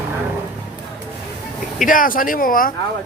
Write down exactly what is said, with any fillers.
Ida, saan mo ha?